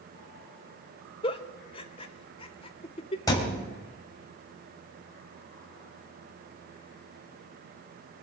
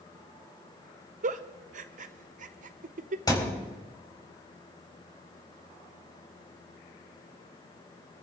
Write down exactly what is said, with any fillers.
(no speech)